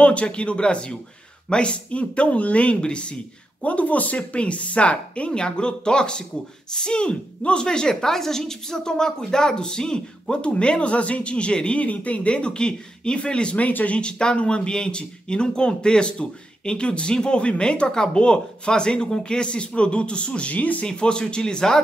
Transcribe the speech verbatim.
monte aqui no Brasil. Mas então lembre-se, quando você pensar em agrotóxico, sim, nos vegetais a gente precisa tomar cuidado, sim. Quanto menos a gente ingerir, entendendo que, infelizmente, a gente está num ambiente e num contexto em que o desenvolvimento acabou fazendo com que esses produtos surgissem, fossem utilizados,